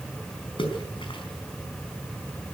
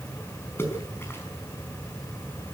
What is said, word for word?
(no speech)